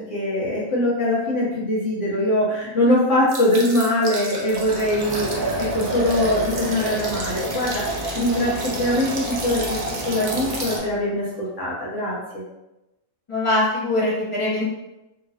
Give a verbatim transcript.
Che è quello che alla fine più desidero. Io non ho fatto del male e vorrei, ecco, solo ritornare ad amare. Guarda, ti ringrazio veramente di cuore per tutto l'aiuto e per avermi ascoltata. Grazie. Ma va, figurati, per event